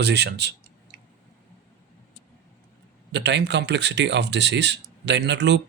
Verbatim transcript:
positions. The time complexity of this is the inner loop